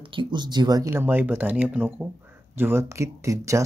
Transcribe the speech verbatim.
कि उस जीवा की लंबाई बतानी अपनों को जो वृत्त की त्रिज्या